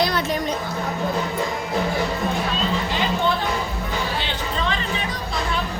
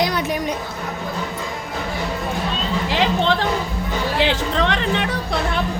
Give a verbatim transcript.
ఏం అట్లా ఏం లేదు. శుక్రవారం నాడు